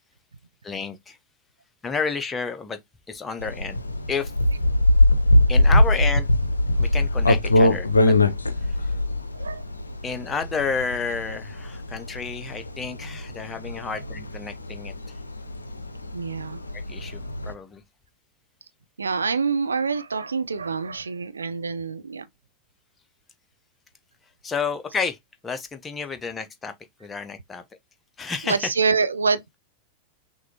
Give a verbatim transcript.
link. I'm not really sure, but it's on their end. If in our end we can connect each Outlook, other, but Venac. in other country, I think they're having a hard time connecting it. Yeah. Network issue, probably. Yeah, I'm already talking to Vamshi, and then yeah. So okay, let's continue with the next topic with our next topic. What's your what